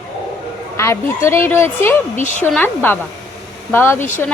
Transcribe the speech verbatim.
আর ভিতরেই রয়েছে বিশ্বনাথ বাবা বাবা বিশ্বনাথ